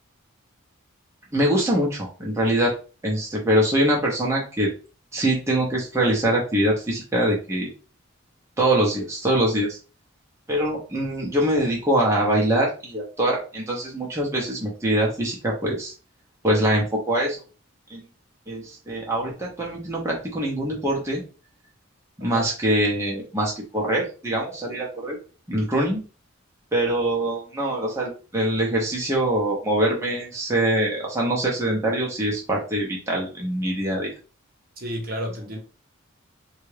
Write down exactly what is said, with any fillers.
Me gusta mucho, en realidad, este, pero soy una persona que sí tengo que realizar actividad física de que todos los días, todos los días. Pero mm, yo me dedico a bailar y a actuar, entonces muchas veces mi actividad física pues, pues la enfoco a eso. Y, Este, ahorita actualmente no practico ningún deporte más que, más que correr, digamos, salir a correr, el running. Pero no, o sea, el ejercicio, moverme, se- o sea, no ser sedentario sí es parte vital en mi día a día. Sí, claro, te entiendo.